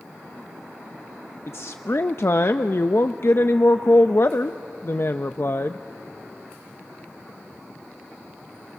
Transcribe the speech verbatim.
It's springtime and you won't get any more cold weather, the man replied.